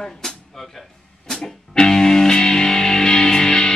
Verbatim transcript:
Okay.